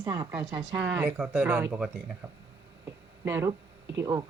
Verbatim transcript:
สหประชาชาติเลขเคาน์เตอร์เดินปกตินะครับในรูปวิดีโอ